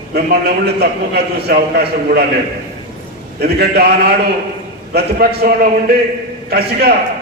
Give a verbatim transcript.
మిమ్మల్ని ఎవరిని తక్కువగా చూసే అవకాశం కూడా లేదు. ఎందుకంటే ఆనాడు ప్రతిపక్షంలో ఉండి కసిగా